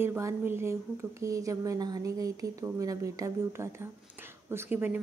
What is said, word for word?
देर बाद मिल रही हूँ क्योंकि जब मैं नहाने गई थी तो मेरा बेटा भी उठा था, उसकी मैंने